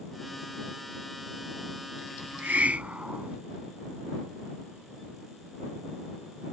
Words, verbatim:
(no speech)